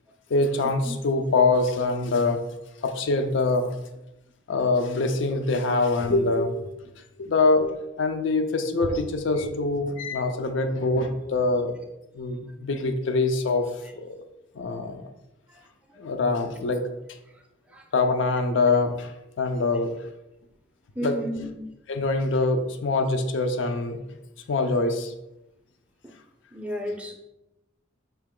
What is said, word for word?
a chance to pause and uh, appreciate the uh, blessings they have, and uh, the and the festival teaches us to uh, celebrate both the mm, big victories of uh, Ra- like Ravana, and uh, and uh, like enjoying the small gestures and small joys. Yeah, it's